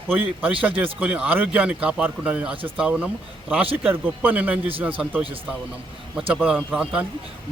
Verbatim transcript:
పోయి పరీక్షలు చేసుకొని ఆరోగ్యాన్ని కాపాడుకుంటారని ఆశిస్తూ ఉన్నాము. రాజశేఖర్ గొప్ప నిర్ణయం చేసిన సంతోషిస్తూ ఉన్నాము మత్స్య ప్రాంతానికి.